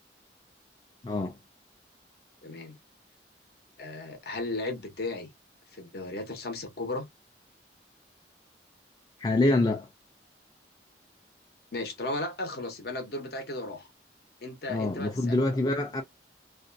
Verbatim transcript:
اه. تمام. آه هل اللعيب بتاعي في الدوريات الخمسة الكبرى؟ حاليا لا. ماشي، طالما لا خلاص يبقى انا الدور بتاعي كده راح. انت اه، انت بقى المفروض تسألني دلوقتي بقى. بقى